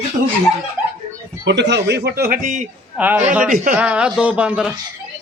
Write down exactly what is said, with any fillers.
photo ਖਾਓ ਬਈ photo ਸਾਡੀ ਆ ਆ ਦੋ ਬਾਂਦਰ